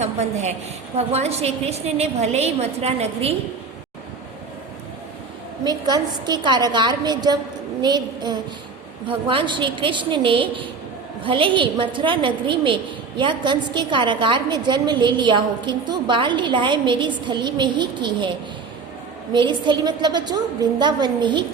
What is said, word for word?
संबंध है। भगवान श्री कृष्ण ने भले ही मथुरा नगरी में कंस के कारागार में जब ने भगवान श्री कृष्ण ने भले ही मथुरा नगरी में या कंस के कारागार में जन्म ले लिया हो, किंतु बाल लीलाएं मेरी स्थली में ही की है। मेरी स्थली मतलब बच्चों वृंदावन में ही